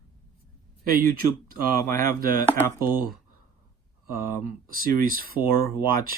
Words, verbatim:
Hey YouTube, um, I have the Apple um, Series four watch